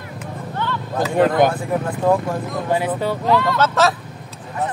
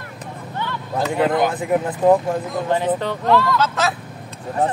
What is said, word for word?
Masih ke Masih ke Nastok, masih ke Nastok.